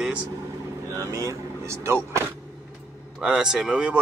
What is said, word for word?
This, you know what I mean? It's dope. Like I said, man, we about